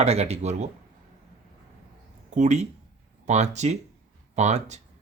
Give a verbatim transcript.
কাটাকাটি করব। কুড়ি পাঁচে পাঁচ